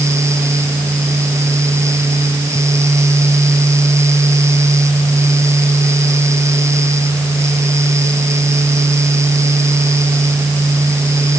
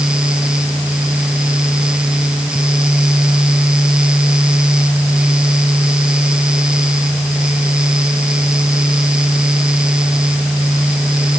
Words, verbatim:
(no speech)